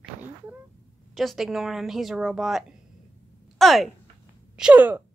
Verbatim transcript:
Just ignore him. He's a robot. Hey, shut up.